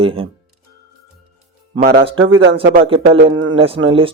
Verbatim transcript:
हैं। महाराष्ट्र विधानसभा के पहले नेशनलिस्ट